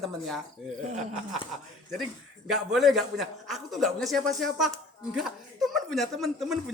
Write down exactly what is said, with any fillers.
temennya. Jadi nggak boleh nggak punya. Aku tuh nggak punya siapa-siapa. Enggak, teman punya teman, teman punya